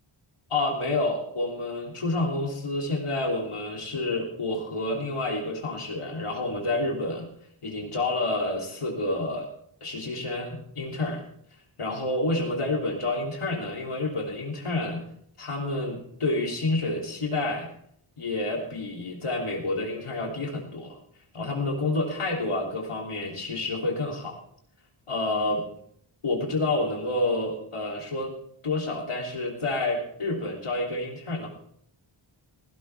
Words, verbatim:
啊，没有，我们初创公司现在我们是我和另外一个创始人，然后我们在日本已经招了四个实习生 intern。然后为什么在日本招 intern 呢？因为日本的 intern 他们对于薪水的期待也比在美国的 intern 要低很多，然后他们的工作态度啊各方面其实会更好。呃，我不知道我能够呃说多少，但是在日本招一个 intern 呢，